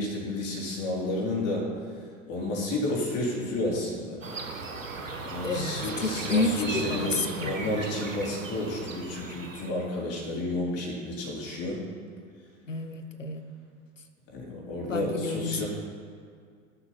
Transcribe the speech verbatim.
İşte bu lise sınavlarının da olmasıyla o süreç uzuyor aslında. Evet, çok büyük bir onlar için baskı oluşturuyor çünkü bütün arkadaşları yoğun bir şekilde çalışıyor. Evet, evet. Yani orada sosyal